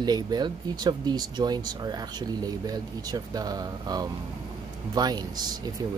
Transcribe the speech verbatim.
labeled. Each of these joints are actually labeled. Each of the um, vines, if you